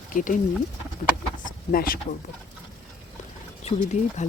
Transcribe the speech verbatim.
কেটে নিয়ে এটাকে স্ম্যাশ করব। ছুরি দিয়েই ভালো